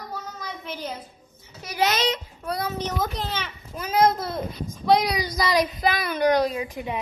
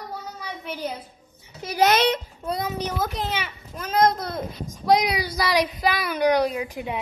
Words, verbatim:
One of my videos. Today we're going to be looking at one of the spiders that I found earlier today.